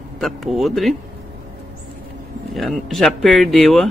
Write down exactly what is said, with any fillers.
Tá podre. Já, já perdeu a